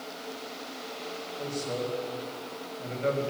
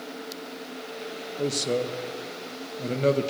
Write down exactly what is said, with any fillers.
Also, at another